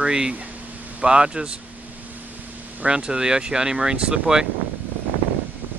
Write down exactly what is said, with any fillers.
Three barges around to the Oceania Marine Slipway.